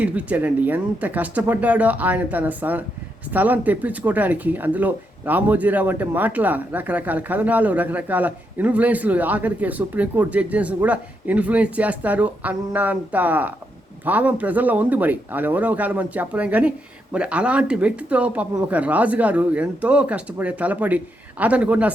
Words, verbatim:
ఇప్పించాడండి. ఎంత కష్టపడ్డాడో ఆయన తన స్థలం తెప్పించుకోవడానికి. అందులో రామోజీరావు అంటే మాటల రకరకాల కథనాలు, రకరకాల ఇన్ఫ్లుయెన్స్లు, ఆఖరికి సుప్రీంకోర్టు జడ్జెస్ కూడా ఇన్ఫ్లుయెన్స్ చేస్తారు అన్నంత భావం ప్రజల్లో ఉంది. మరి అది ఎవరో కాదు మనం చెప్పలేం, కానీ మరి అలాంటి వ్యక్తితో పాపం ఒక రాజుగారు ఎంతో కష్టపడి తలపడి అతనికి ఉన్న